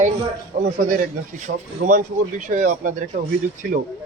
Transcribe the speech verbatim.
আইন অনুষদের একজন শিক্ষক। রোমান শুভর বিষয়ে আপনাদের একটা অভিযোগ ছিল,